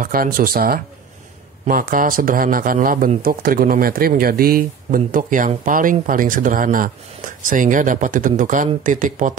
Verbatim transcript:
Bahkan susah, maka sederhanakanlah bentuk trigonometri menjadi bentuk yang paling-paling sederhana, sehingga dapat ditentukan titik potong